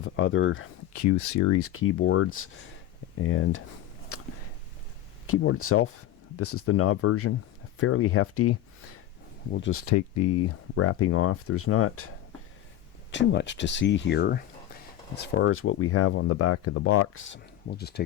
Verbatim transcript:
other Q series keyboards. And keyboard itself, this is the knob version, fairly hefty. We'll just take the wrapping off. There's not too much to see here as far as what we have on the back of the box. We'll just take